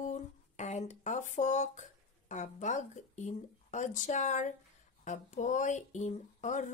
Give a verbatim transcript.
and a fork, a bug in a jar, a boy in a room.